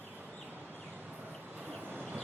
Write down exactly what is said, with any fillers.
(no speech)